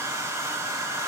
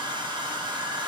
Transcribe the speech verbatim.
(no speech)